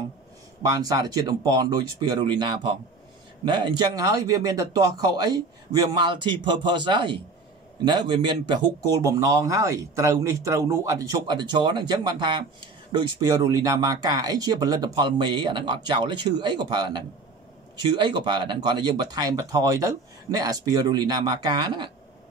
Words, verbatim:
ban xa chết đồng pon đôi spirulina phong nè anh chẳng hỏi vì miền đất to khẩu ấy vì multi purpose ấy nè vì miền phải hút cô bầm non hơi trâu ní trâu nu ăn chụp ăn chó nó chẳng ban tham đôi spirulina maca ấy chia bật lên được pol mỹ nó ngọt chảo lấy chữ ấy của phở nè chữ ấy của phở nè còn là dương bật thay bật thoi đó nè spirulina maca đó